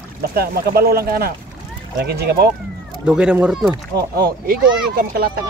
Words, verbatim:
Basta makabalo lang ka anak. Lagi si kabok. Dugay na murot no. Oh, oh, igo ang yung kamakalatag.